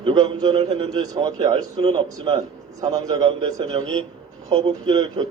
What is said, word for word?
누가 운전을 했는지 정확히 알 수는 없지만 사망자 가운데 세 명이 커브길을 교통